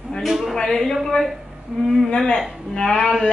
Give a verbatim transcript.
ยกลงไปเลยยกเลยอืมนั่นแหละนั่นแหละ